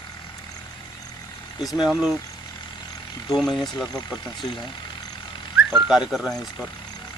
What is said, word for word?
इसमें हम लोग दो महीने से लगभग प्रयत्नशील हैं और कार्य कर रहे हैं इस पर।